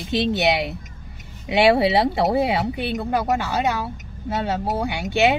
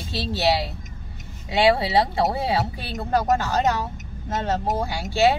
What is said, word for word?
khiêng về. Leo thì lớn tuổi thì ổng khiêng cũng đâu có nổi đâu, nên là mua hạn chế